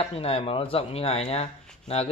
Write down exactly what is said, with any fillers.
như này mà nó rộng như này nhá, là cái